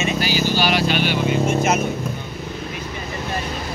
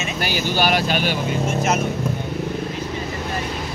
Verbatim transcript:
नहीं, ये दूध आ रहा चालू है, दूध चालू है।